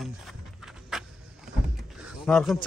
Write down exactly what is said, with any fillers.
Narxım